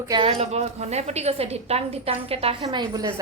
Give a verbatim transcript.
কেৰাৰ ল'ব ঘনে প্ৰতি গৈছে ধিতাং ধিতাংকে তাকহে মাৰিবলৈ যায়